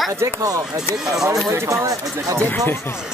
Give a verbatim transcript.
A dick hole. A dick hole. What did you call it? A dick hole?